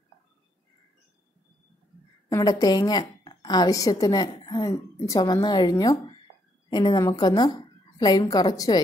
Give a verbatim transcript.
നമ്മുടെ തേങ്ങ ആവശ്യത്തിന് ചുമന്ന് കഴിഞ്ഞു. ഇനി നമുക്കൊന്ന് ഫ്ലെയിം കുറച്ച്